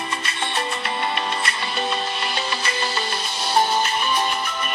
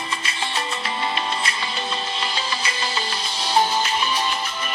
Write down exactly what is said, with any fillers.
(no speech)